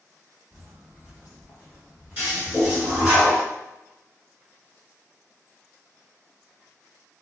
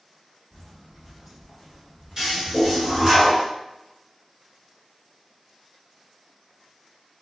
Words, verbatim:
(no speech)